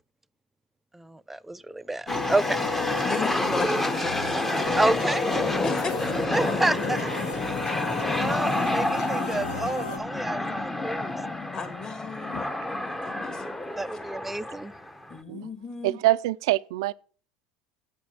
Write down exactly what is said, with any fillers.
Oh, that was really bad. Okay. Okay. Oh, made me think of, oh, if only I was on a cruise. I know. That would be amazing. Mhm. It doesn't take much